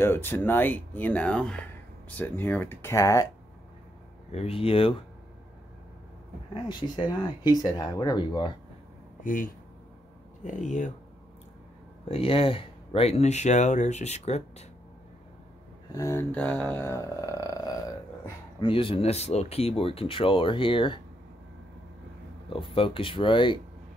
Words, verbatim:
So tonight, you know, sitting here with the cat. There's you. Hey, she said hi. He said hi, whatever you are. He, yeah, you. But yeah, writing the show, there's a script. And uh, I'm using this little keyboard controller here. Little Focusrite.